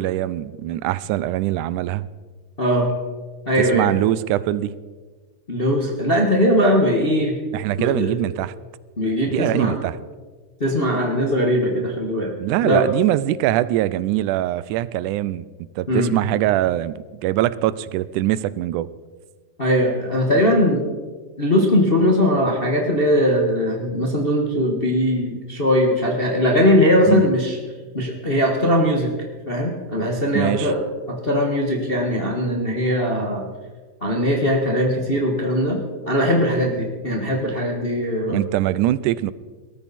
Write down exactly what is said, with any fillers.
اللي هي من احسن الاغاني اللي عملها. اه، ايوه تسمع عن ايوه. لويس كابل دي؟ لوس، لا انت كده بقى بايه؟ احنا كده بنجيب من تحت. بيجيب دي اغاني من تسمع، تحت. تسمع عن ناس غريبة كده، خلي بالك. لا لا، دي لا. مزيكا هادية جميلة فيها كلام، انت بتسمع امم. حاجة جايبه لك تاتش كده، بتلمسك من جوه. ايوه، انا تقريبا لوز كنترول مثلا، على حاجات اللي هي مثلا دونت بي شوي، مش عارف ايه الاغاني اللي هي مثلا مم. مش مش هي اكترها ميوزك، فاهم؟ انا بحس ان هي ماشي. اكتر اكترها ميوزك، يعني عن ان هي عن ان هي فيها كلام كتير والكلام ده. انا بحب الحاجات دي، يعني بحب الحاجات دي. انت مجنون تكنو.